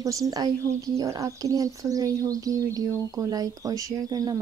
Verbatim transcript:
पसंद आई होगी और आपके लिए हेल्पफुल रही होगी। वीडियो को लाइक और शेयर करना